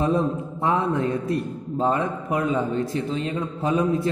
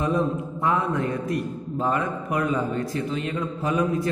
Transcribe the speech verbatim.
ફલમ આનયતિ, બાળક ફળ લાવે છે. તો અહીંયા આગળ ફલમ નીચે